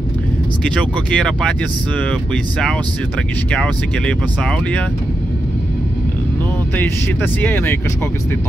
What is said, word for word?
Skaičiau, kokie yra patys baisiausi, tragiškiausi keliai pasaulyje. Nu, tai šitas įeina į kažkokius tai